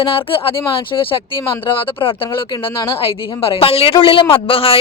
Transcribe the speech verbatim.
ാർക്ക് അതിമാനുഷിക ശക്തി മന്ത്രവാദ പ്രവർത്തനങ്ങളൊക്കെ ഉണ്ടെന്നാണ് ഐതിഹ്യം പറയുന്നത്. പള്ളിയുടെ ഉള്ളിലെ മദ്ബഹായ